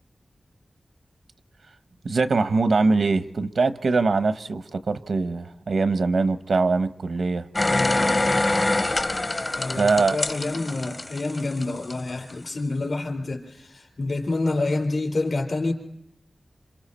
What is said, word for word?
ازيك يا محمود؟ عامل ايه؟ كنت قاعد كده مع نفسي وافتكرت ايام زمان وبتاع وايام الكلية. والله فعلا أيام أيام جامدة والله يا أخي، أقسم بالله الواحد بيتمنى الأيام دي ترجع تاني.